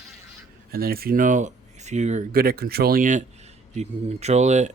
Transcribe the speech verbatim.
And then if you know, if you're good at controlling it, you can control it